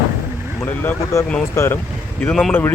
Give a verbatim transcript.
നമ്മുടെ എല്ലാ കൂട്ടുകാർക്കും നമസ്കാരം. ഇത് നമ്മുടെ